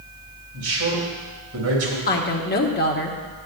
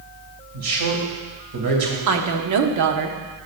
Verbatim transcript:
In short, the knights were... I don't know, daughter.